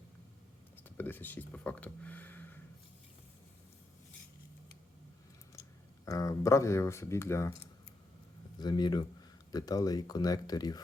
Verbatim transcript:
сто п'ятдесят шість по факту. Брав я його собі для заміру деталей, конекторів,